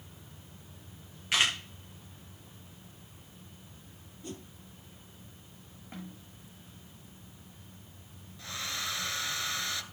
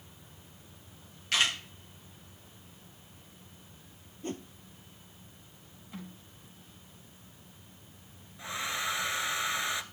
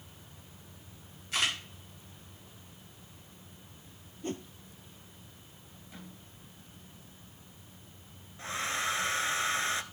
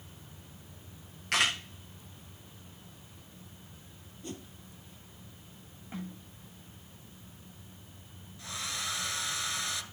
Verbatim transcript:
(no speech)